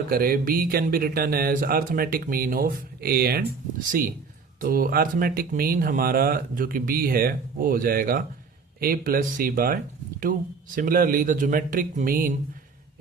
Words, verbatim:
करें, b can be written as arithmetic mean of a and c। तो arithmetic mean हमारा जो कि b है वो हो जाएगा a plus C by two. Similarly the geometric mean